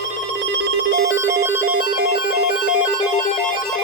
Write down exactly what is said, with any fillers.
(no speech)